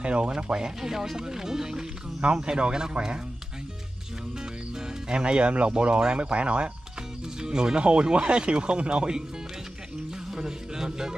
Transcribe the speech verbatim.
Thay đồ cái nó khỏe. Thay đồ xong cái ngủ. Không, thay đồ cái nó khỏe. Em nãy giờ em lột bộ đồ ra mới khỏe nổi á. Người nó hôi quá chịu không nổi.